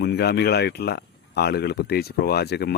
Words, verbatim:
മുൻഗാമികളായിട്ടുള്ള ആളുകൾ, പ്രത്യേകിച്ച് പ്രവാചകന്മാർ